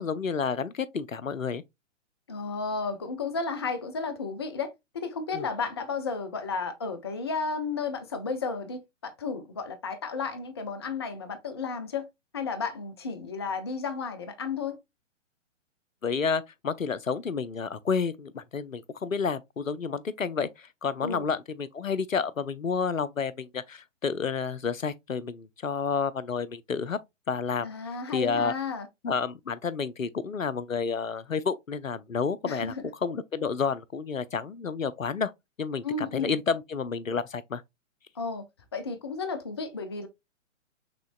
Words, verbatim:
giống như là gắn kết tình cảm mọi người ấy. Ờ, cũng cũng rất là hay, cũng rất là thú vị đấy. Thế thì không biết Ừm. là bạn đã bao giờ, gọi là, ở cái, a, nơi bạn sống bây giờ đi, bạn thử, gọi là, tái tạo lại những cái món ăn này mà bạn tự làm chưa? Hay là bạn chỉ là đi ra ngoài để bạn ăn thôi? Với, a, món thịt lợn sống thì mình, ờ, ở quê, bản thân mình cũng không biết làm, cũng giống như món tiết canh vậy. Còn món lòng Ừ. lợn thì mình cũng hay đi chợ và mình mua lòng về mình, à, tự, ờ, rửa sạch rồi mình cho vào nồi mình tự hấp và làm. À, Thì, hay ờ, ha! ờ, bản thân mình thì cũng là một người, ờ, hơi vụng nên là nấu có vẻ là cũng không được cái độ giòn cũng như là trắng giống như ở quán đâu, nhưng mình thì Ừm, cảm thấy là ừm. yên tâm khi mà mình được làm sạch mà. Ồ, vậy thì cũng rất là thú vị bởi vì